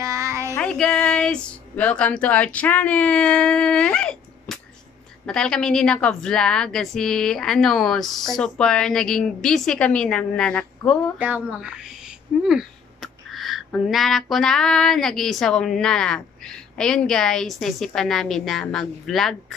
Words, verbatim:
Guys. Hi guys! Welcome to our channel! Matagal kami hindi naka-vlog kasi ano, super naging busy kami ng nanak ko. Tama. Hmm. Ang nanak ko na, nag-iisa kong nanak. Ayun guys, naisipan namin na mag-vlog